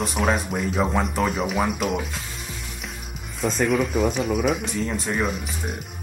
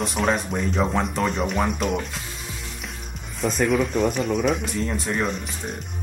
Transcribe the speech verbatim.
Dos horas, güey, yo aguanto, yo aguanto. ¿Estás seguro que vas a lograrlo? Sí, en serio, este...